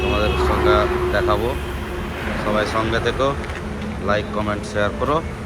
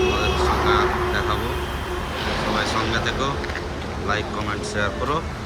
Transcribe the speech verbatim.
তোমাদের সঙ্গে দেখাবো। সবাই সঙ্গে থেকো, লাইক কমেন্ট শেয়ার করো।